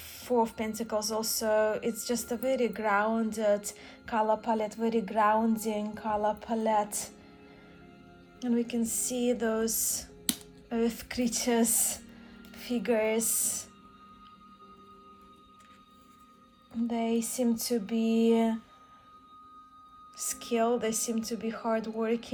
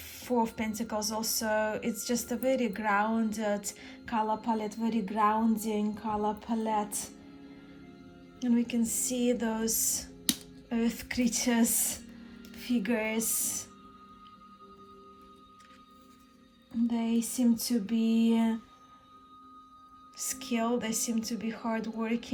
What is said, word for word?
Four of Pentacles also, it's just a very grounded color palette, very grounding color palette. And we can see those earth creatures, figures. They seem to be skilled, they seem to be hardworking.